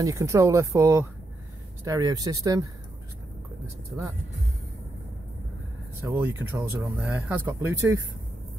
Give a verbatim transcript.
And your controller for stereo system. Just have a quick listen to that. So all your controls are on there. It has got Bluetooth.